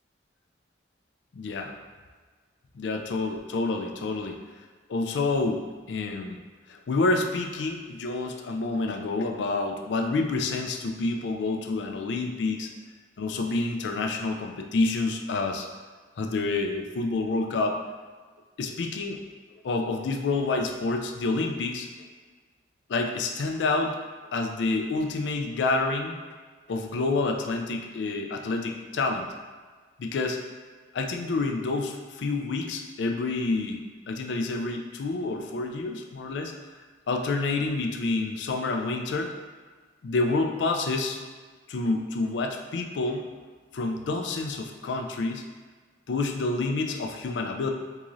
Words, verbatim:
Yeah, yeah, to- totally, totally. Also, um, we were speaking just a moment ago about what represents to people go to an Olympics and also being international competitions as as the Football World Cup. Speaking of, of these worldwide sports, the Olympics like stand out as the ultimate gathering of global athletic uh, athletic talent because I think during those few weeks, every I think that is every two or four years, more or less, alternating between summer and winter, the world passes to to watch people from dozens of countries push the limits of human ability.